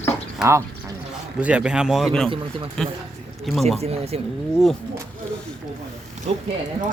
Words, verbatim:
เอาดูเสียไปหาหมอครับพี่น้องที่มึงที่มึงที่มึงที่มึงอู้ลูกแค่แน่นอน